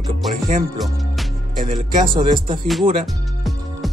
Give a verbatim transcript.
Que, por ejemplo, en el caso de esta figura,